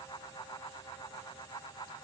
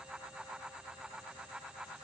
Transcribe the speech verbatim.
(no speech)